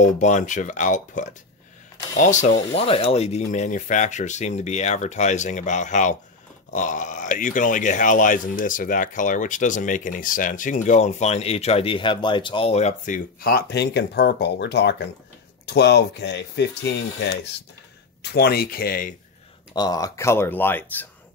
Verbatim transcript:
whole bunch of output. Also, a lot of L E D manufacturers seem to be advertising about how uh, you can only get halides in this or that color, which doesn't make any sense. You can go and find H I D headlights all the way up through hot pink and purple. We're talking twelve K, fifteen K, twenty K uh, colored lights.